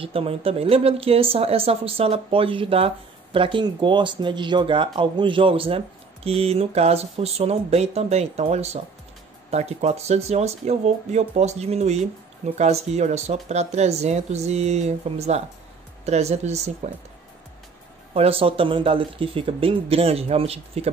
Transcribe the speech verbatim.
de tamanho também. Lembrando que essa, essa função ela pode ajudar para quem gosta, né, de jogar alguns jogos, né, que no caso funcionam bem também. Então olha só, tá aqui quatrocentos e onze e eu vou e eu posso diminuir, no caso aqui, olha só, para trezentos e vamos lá, trezentos e cinquenta. Olha só o tamanho da letra que fica bem grande, realmente fica